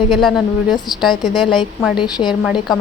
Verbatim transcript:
ಈಗೆಲ್ಲ ನನ್ನ ವಿಡಿಯೋಸ್ ಇಷ್ಟ ಆಯ್ತಿದೆ ಲೈಕ್ ಮಾಡಿ ಶೇರ್ ಮಾಡಿ ಕಮೆಂಟ್